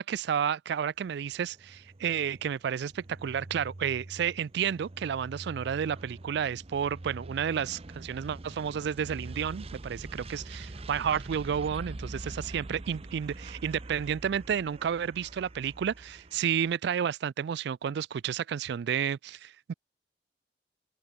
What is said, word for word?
que estaba, que ahora que me dices eh, que me parece espectacular, claro, eh, sé, entiendo que la banda sonora de la película es por, bueno, una de las canciones más famosas es de Celine Dion, me parece, creo que es My Heart Will Go On, entonces esa siempre, in- in- independientemente de nunca haber visto la película, sí me trae bastante emoción cuando escucho esa canción de